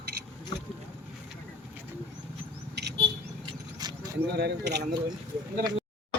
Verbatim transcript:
అందరూ